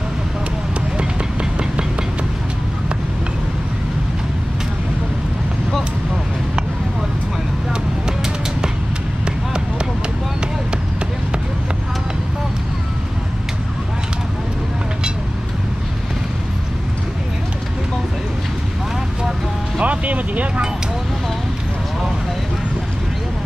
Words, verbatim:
Có kia mà chỉ thằng